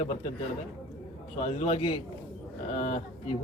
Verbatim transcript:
ಬರ್ತೀನಿ ಅಂತ ಹೇಳಿದೆ. ಸೊ ಅದರವಾಗಿ ಈ